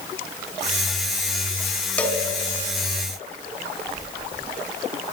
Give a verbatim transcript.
(no speech)